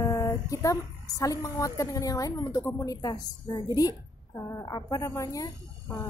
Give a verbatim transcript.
uh, kita saling menguatkan dengan yang lain membentuk komunitas. Nah jadi uh, apa namanya uh,